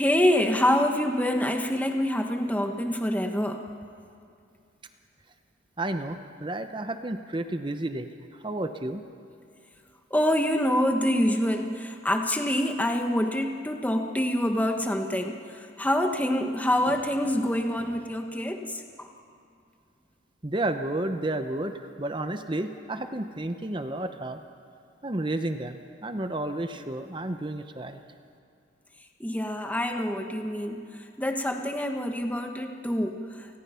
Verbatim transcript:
Hey, how have you been? I feel like we haven't talked in forever. I know, right? I have been pretty busy lately. How about you? Oh, you know, the usual. Actually, I wanted to talk to you about something. How are, thing, how are things going on with your kids? They are good, they are good. But honestly, I have been thinking a lot how I'm raising them. I'm not always sure I'm doing it right. Yeah, I know what you mean. That's something I worry about it too.